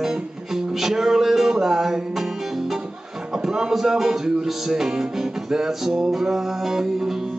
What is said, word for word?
share a little light. I promise I will do the same, if that's alright.